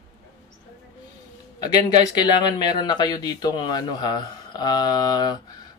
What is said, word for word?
Again guys, kailangan meron na kayo ditong ano ha, uh,